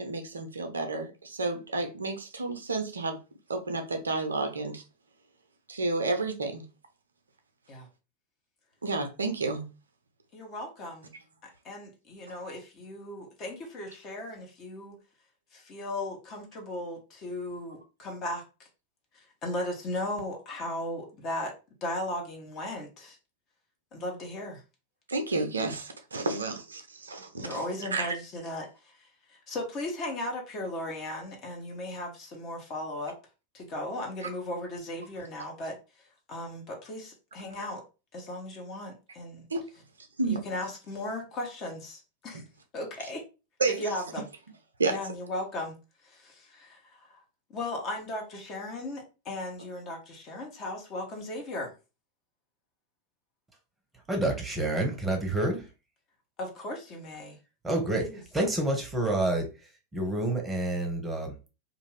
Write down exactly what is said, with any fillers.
it makes them feel better. So it makes total sense to have open up that dialogue and to everything. Yeah. Yeah, thank you. You're welcome. And, you know, if you, thank you for your share. And if you feel comfortable to come back and let us know how that dialoguing went, I'd love to hear. Thank you. Yes, I will. You're always invited to that. So please hang out up here, Lori-Ann, and you may have some more follow-up to go. I'm going to move over to Xavier now, but um, but please hang out as long as you want, and you can ask more questions, okay, if you have them. Yes. Yeah, you're welcome. Well, I'm Doctor Sharon, and you're in Doctor Sharon's house. Welcome, Xavier. Hi, Doctor Sharon. Can I be heard? Of course you may. Oh, great. Thanks so much for uh, your room and uh,